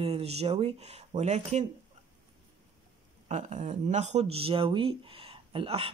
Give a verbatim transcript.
الجوي، ولكن ناخد جوي الأحمر